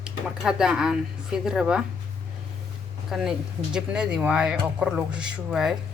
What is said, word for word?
marka hadda aan fidi raba kan jibnadii waaye oo kor loogu shuuwaay